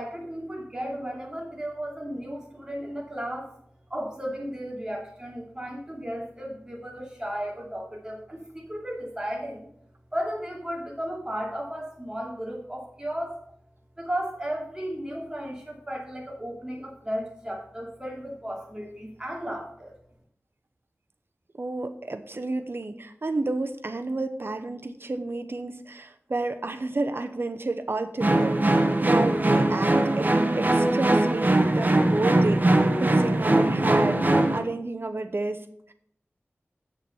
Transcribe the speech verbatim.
We would get whenever there was a new student in the class, observing their reaction, trying to guess if they were shy or talkative, and secretly deciding whether they would become a part of a small group of chaos. Because every new friendship felt like opening a fresh chapter filled with possibilities and laughter. Oh, absolutely. And those annual parent teacher meetings were another adventure altogether, where we act e- extra sweet the whole day, fixing our hair, arranging our desk,